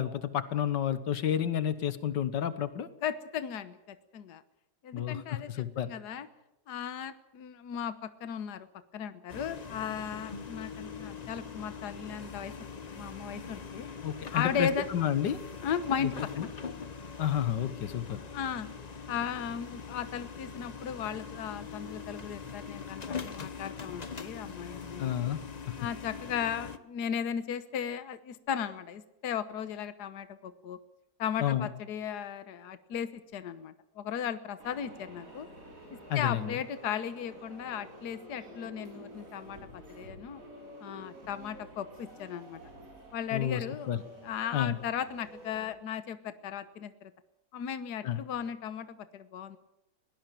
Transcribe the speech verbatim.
లేకపోతే పక్కన ఉన్న వాళ్ళతో షేరింగ్ అనేది చేసుకుంటూ ఉంటారా అప్పుడప్పుడు? ఖచ్చితంగా అండి. ఖచ్చితంగా. ఓహ్! ఎందుకంటే అదే చెప్పాను సూపర్. గదా! ఆహ్, హ్మ్. మా పక్కన ఉన్నారు. పక్కనే ఉంటారు. ఆహ్, నాకంటే చాలా మా తల్లి అంత వయసుంటది. మా అమ్మ వయసుంటది. ఓకే. అంటే ఆవిడ ఏదో ప్రస్తుతమా అండి? ఆ! మా ఇంటి పక్కన. ఇప్పుడెక్కడ? ఆహాహా! ఓకే. సూపర్. ఆ! ఆహ్, ఆ తలుపు తీసినప్పుడు వాళ్ళు ఆహ్, సందులో తలుపు తీస్తారు. నేను కనపడితే మాట్లాడుతా ఉంటది అమ్మాయి, అమ్మాయి. ఆ! ఆ! చక్కగా నేనేదైనా చేస్తే అది ఇస్తాననమాట. ఇస్తే ఒకరోజు ఇలాగ టమాటో పప్పు, ఆ! టమాటా పచ్చడి ఆహ్, అట్లేసి ఇచ్చాననమాట. ఒకరోజు ఆళ్ళు ప్రసాదం ఇచ్చారు నాకు. ఇస్తే ఆ అదేలెండి. ప్లేట్ ఖాళీగా ఇయ్యకుండా అట్లేసి అట్టులో నేను నూరిన టమాటా పచ్చడిను ఆహ్, టమాటా పప్పు ఇచ్చాననమాట. ఓహ్! వాళ్ళడిగారు సూపర్. ఆహ్, ఆ! ఆ తర్వాత నాకు గా నాకు చెప్పారు తర్వాత తినేసిన తర్వాత, "అమ్మాయి మీ ఆ! అట్లు బాగున్నాయి, టమాటా పచ్చడి బావుంది."